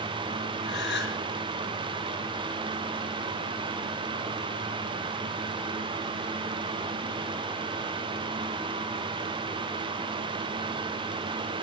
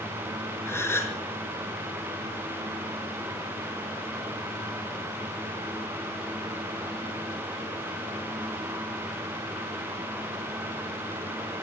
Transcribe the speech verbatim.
(no speech)